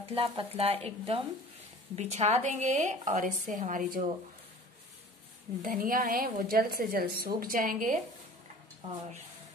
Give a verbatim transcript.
पतला पतला एकदम बिछा देंगे और इससे हमारी जो धनिया है वो जल्द से जल्द सूख जाएंगे और